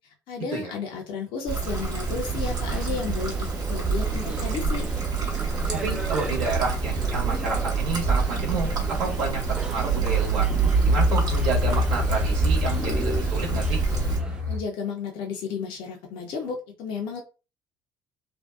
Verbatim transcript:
Gitu Kadang ya? ada aturan khusus yang mengatur siapa aja yang boleh ikut kegiatan atau tradisi. Tapi kalau di daerah yang, yang masyarakat ini sangat majemuk atau banyak terpengaruh budaya luar, gimana tuh menjaga makna tradisi yang jadi lebih sulit nggak sih? Menjaga makna tradisi di masyarakat majemuk itu memang